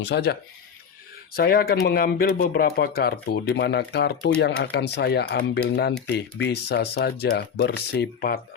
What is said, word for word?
saja. Saya akan mengambil beberapa kartu, di mana kartu yang akan saya ambil nanti bisa saja bersifat